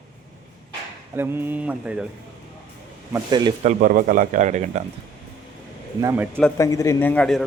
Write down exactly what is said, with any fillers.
ಅಲ್ಲೇ ಹ್ಞೂ ಅಂತ ಇದ್ದಾಳೆ. ಮತ್ತೆ ಲಿಫ್ಟಲ್ಲಿ ಬರ್ಬೇಕಲ್ಲ ಕೆಳಗಡೆ ಗಂಟ ಅಂತ. ಇನ್ನು ಮೆಟ್ಲು ಹತ್ತಂಗಿದ್ರೆ ಇನ್ನೇನು ಗಾಡಿ